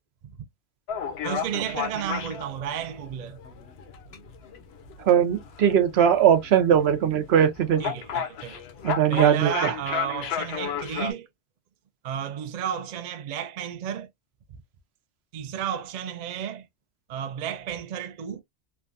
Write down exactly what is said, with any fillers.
मैं उसके डायरेक्टर का नाम बोलता हूँ, रायन कुगलर। ठीक है, तो थोड़ा ऑप्शन दो मेरे को मेरे को ऐसे से ऑप्शन है क्रीड, दूसरा ऑप्शन है ब्लैक पैंथर, तीसरा ऑप्शन है ब्लैक पैंथर टू,